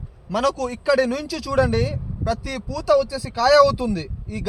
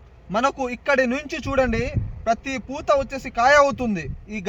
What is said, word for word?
మనకు ఇక్కడి నుంచి చూడండి ప్రతి పూత వచ్చేసి కాయ అవుతుంది. ఈ